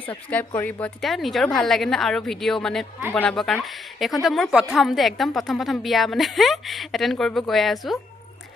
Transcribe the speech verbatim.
subscribe কৰিব তেতিয়া নিজৰ ভাল লাগে না আৰু ভিডিও মানে বনাব কাৰণ এখন তো মোৰ প্ৰথম দে একদম প্ৰথম প্ৰথম বিয়া মানে এটেন্ড কৰিব গৈ আছো